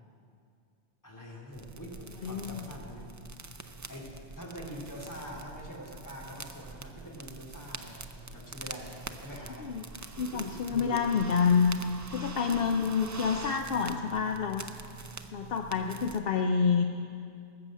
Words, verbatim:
อะไรเนี่ยวิ่งฝั่งสำคัญไอ้ท่านได้กินเกี๊ยวซ่าไม่ใช่ภาษาใต้เขาส่วนที่เป็นเมืองเกี๊ยวซ่าจำชื่อไม่ได้ไม่อ่านที่จำชื่อไม่ได้เหมือนกันคือจะไปเมืองเกี๊ยวซ่าก่อนใช่ป่ะเราเราต่อไปก็คือจะไป